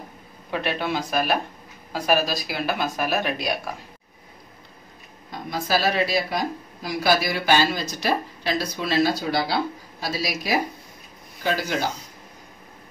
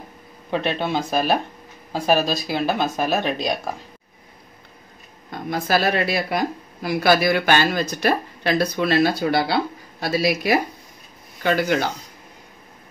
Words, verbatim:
Potato masala masala ദോശയ്ക്ക് വേണ്ട മസാല റെഡിയാക്കാം. മസാല റെഡിയാക്കാൻ നമുക്ക് ആദ്യം ഒരു പാൻ വെച്ചിട്ട് രണ്ട് സ്പൂൺ എണ്ണ ചൂടാക്കാം. അതിലേക്ക് കടുകിടാം.